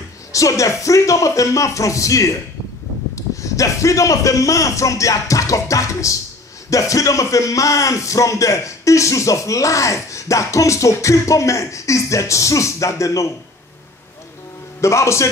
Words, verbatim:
So the freedom of the man from fear, the freedom of the man from the attack of darkness, the freedom of a man from the issues of life that comes to cripple men is the truth that they know. The Bible says